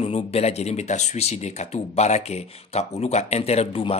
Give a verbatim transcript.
Nunu bɛɛ lajɛlen bɛ taa suicide ka t'u baara kɛ ka olu ka intérêt d'u ma